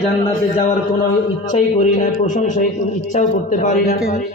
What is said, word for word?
জান্নাতে যাওয়ার কোনো ইচ্ছাই করি না, প্রশংসাই ইচ্ছাও করতে পারি না।